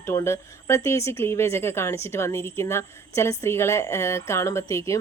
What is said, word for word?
ഇട്ടുകൊണ്ട് പ്രത്യേകിച്ച് ക്ലീവേജ് ഒക്കെ കാണിച്ചിട്ട് വന്നിരിക്കുന്ന ചില സ്ത്രീകളെ കാണുമ്പോഴത്തേക്കും